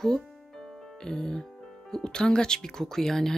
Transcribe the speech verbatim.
Bu e, bu utangaç bir koku yani.